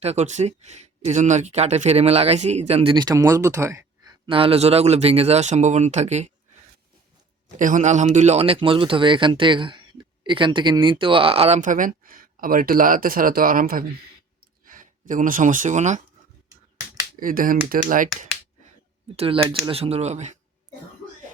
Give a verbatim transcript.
করছি, এই জন্য আর কি কাঠে ফ্রেমে লাগাইছি যেন জিনিসটা মজবুত হয়, না হলে জোড়াগুলো ভেঙে যাওয়ার সম্ভাবনা থাকে। এখন আলহামদুলিল্লাহ অনেক মজবুত হবে, এখান থেকে এখান থেকে নিতেও আরাম পাবেন, আবার একটু লাগাতে ছাড়াতেও আরাম পাবেন, এতে কোনো সমস্যা হবে না। এই দেখেন ভিতরে লাইট, ভিতরে লাইট জ্বলে সুন্দরভাবে।